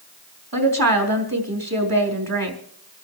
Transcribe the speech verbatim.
Like a child, unthinking, she obeyed and drank.